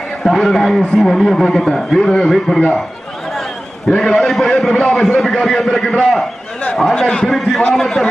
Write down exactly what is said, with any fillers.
வெளியே போய்கிட்ட வீரர்கள் வெயிட் பண்ணுங்க. எங்கள் அழைப்பை ஏற்ற விழாவை சிறப்பிக்க வருகின்றிருக்கின்றார் அண்ணன் திருச்சி மாவட்ட